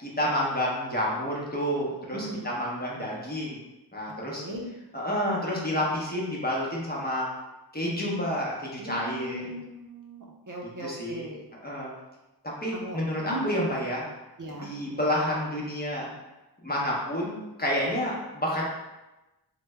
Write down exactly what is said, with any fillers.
Kita manggang jamur tuh, terus Mhm. kita manggang daging. Nah terus Oke. heeh, terus dilapisin, dibalutin sama keju, Mbak, keju cair. Oh, oke oke Gitu oke. sih, heeh. Tapi Kalau menurut aku mhm, ya, Mbak, ya, iya. di belahan dunia mana pun kayaknya bakat